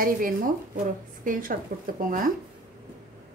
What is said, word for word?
Sorry வேணுமோ ஒரு screenshot கொடுத்துக்கோங்க.